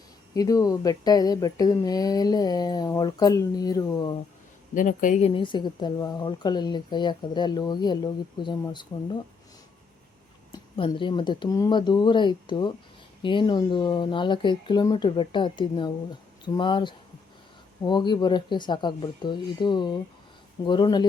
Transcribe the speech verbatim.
ಇದು ಬೆಟ್ಟ ಇದೆ, ಬೆಟ್ಟದ ಮೇಲೆ ಹೊಳ್ಕಲ್ಲು ನೀರು, ಜನ ಕೈಗೆ ನೀರು ಸಿಗುತ್ತಲ್ವ, ಹೊಳ್ಕಲ್ಲಲ್ಲಿ ಕೈ ಹಾಕಿದ್ರೆ ಅಲ್ಲಿ ಹೋಗಿ ಅಲ್ಲಿ ಹೋಗಿ ಪೂಜೆ ಮಾಡಿಸ್ಕೊಂಡು ಬಂದ್ರಿ. ಮತ್ತು ತುಂಬ ದೂರ ಇತ್ತು, ಏನೊಂದು ನಾಲ್ಕೈದು ಕಿಲೋಮೀಟ್ರ್ ಬೆಟ್ಟ ಹತ್ತಿದ್ದು ನಾವು. ಸುಮಾರು ಹೋಗಿ ಬರೋಕ್ಕೆ ಸಾಕಾಗ್ಬಿಡ್ತು. ಇದು ಗೊರೂರಿನಲ್ಲಿ